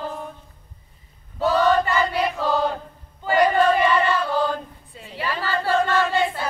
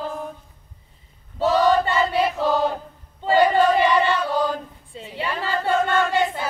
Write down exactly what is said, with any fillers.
Vota al mejor pueblo de Aragón, se llama Tornaldesa.